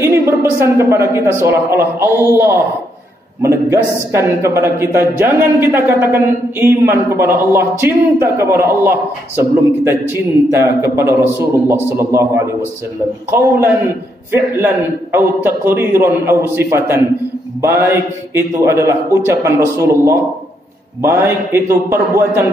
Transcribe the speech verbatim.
Ini berpesan kepada kita seolah-olah Allah menegaskan kepada kita, jangan kita katakan iman kepada Allah, cinta kepada Allah sebelum kita cinta kepada Rasulullah sallallahu alaihi wasallam. Qaulan, fi'lan, atau taqriran, atau sifatan. Baik itu adalah ucapan Rasulullah, baik itu perbuatan